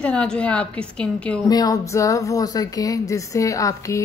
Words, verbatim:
तरह जो है आपकी स्किन के में ऑब्जर्व हो सके, जिससे आपकी